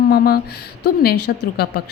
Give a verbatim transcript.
मामा तुमने शत्रु का पक्ष